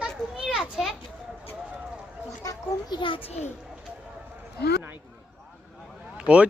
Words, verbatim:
কুমির আছে, কুমির আছে। পোজ